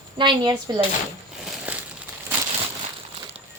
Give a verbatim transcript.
Nine years పిల్లలకి.